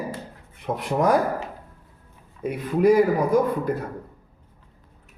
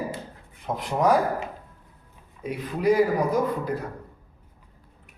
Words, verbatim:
সবসময় এই ফুলের মতো ফুটে থাকো।